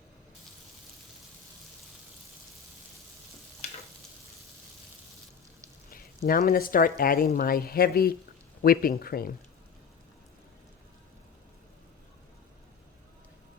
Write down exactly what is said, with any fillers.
Now I'm going to start adding my heavy whipping cream.